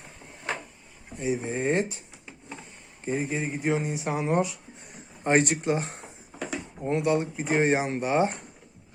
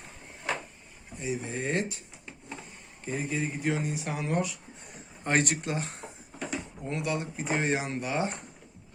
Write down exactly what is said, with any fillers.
Evet. Geri geri gidiyor Nisanur. Ayıcıkla. Onu da alıp gidiyor yanında.